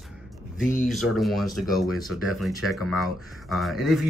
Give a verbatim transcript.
these are the ones to go with, so definitely check them out. Uh, and if you